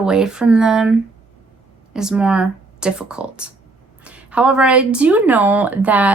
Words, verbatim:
away from them is more difficult. However, I do know that